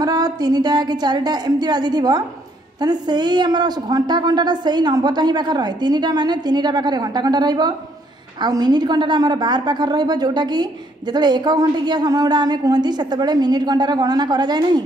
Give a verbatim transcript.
तीनटा कि चारिटा एमती बाजी तेने से आमर घंटा घंटाटा से नंबरटा ही पाखे रहे तीनटा माने तीनटा पाखे घंटा घंटा रहिबो आ मिनिट घंटाटा आमर बार पाखे रहिबो जोटा कि जेतले एक घंटिकिया समय गुड़ा आम कहती से मिनिट घंटार गणना करा जाए नहीं